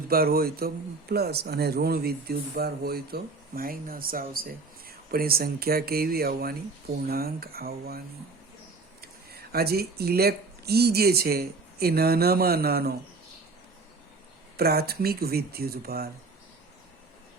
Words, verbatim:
ભાર હોય તો પ્લસ અને ઋણ વિદ્યુત ભાર હોય તો માઇનસ આવશે. પણ એ સંખ્યા કેવી આવવાની? પૂર્ણાંક આવવાની. આજે ઇલેક ઈ જે છે એ નાનામાં નાનો પ્રાથમિક વિદ્યુત ભાર,